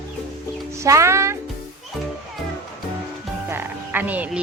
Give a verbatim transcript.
ช้าอันนี้